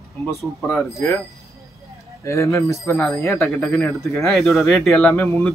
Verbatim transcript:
ரொம்ப சூப்பராக இருக்குது. எதுவுமே மிஸ் பண்ணாதீங்க, டக்கு டக்குன்னு எடுத்துக்கோங்க. இதோட ரேட் எல்லாமே முந்நூற்றி